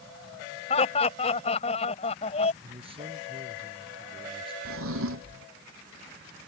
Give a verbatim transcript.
Listen carefully to the last part.